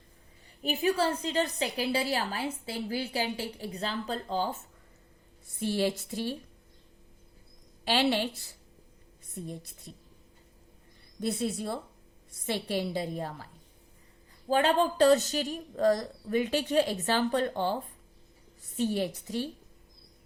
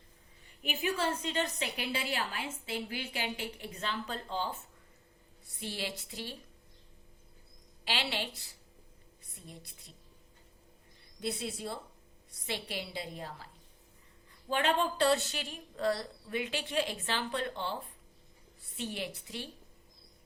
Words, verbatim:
If you consider secondary amines, then we can take example of C H three, N H, C H three. This is your secondary amine. What about tertiary? Uh, we'll take here example of C H three,